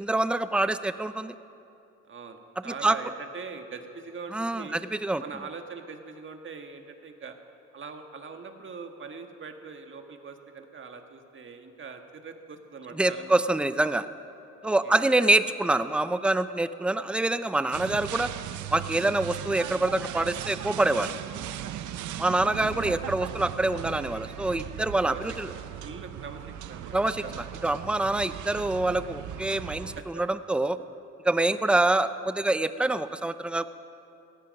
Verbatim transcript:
చిందర వందరగా పాడేస్తే ఎట్లా ఉంటుంది? అవును. అట్లా చాలా కాకు ఏంటంటే గజిబిజిగా ఆ! ఉంటుంది. గజిబిజిగా మన ఉంటుంది. ఆలోచనలు గజిబిజిగా ఉంటాయి. ఏంటంటే ఇంకా అలా అలా ఉన్నప్పుడు పని నుంచి బయటకు లోపలికి వస్తే గనుక అలా చూస్తే ఇంకా చిర్రెత్తుకొస్తుందన్నమాట చాలా మందికి. ఎత్తుకొస్తుంది నిజంగా. So, okay. అది నేను నేర్చుకున్నాను. మా అమ్మగారి నుండి నేర్చుకున్నాను. అదే విధంగా మా నాన్నగారు కూడా మాకేదైనా వస్తువు ఎక్కడ పడితే అక్కడ పడేస్తే కోప్పడేవారు. మా నాన్నగారు కూడా ఎక్కడ వస్తువులు అక్కడే ఉండాలనేవాళ్ళు. సో, ఇద్దరు వాళ్ళ ఓహ్! అభిరుచులు ఫుల్ క్రమశిక్షణ అన్నమాట మొత్తం. క్రమశిక్షణ. ఇటు అమ్మ, నాన్న ఇద్దరు వాళ్ళకు ఒకే మైండ్ సెట్ ఉండడంతో, ఇంక మేము కూడా కొద్దిగా ఎట్లైనా ఒక సంవత్సరం కాదు